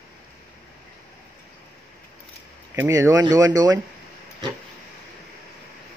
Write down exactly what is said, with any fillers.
Come here, Rowan, Rowan, Rowan.